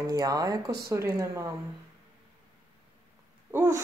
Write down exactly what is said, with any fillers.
Ja, jako sorry nemám. Uf.